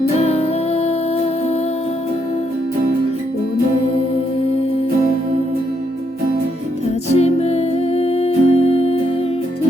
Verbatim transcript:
나 오늘 다짐을